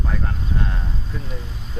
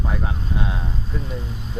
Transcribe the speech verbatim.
ไปก่อนอ่าครึ่งหนึ่ง